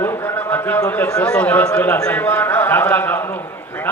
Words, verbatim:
હકીકતે છસો વર્ષ પહેલા ગામડા ગામનું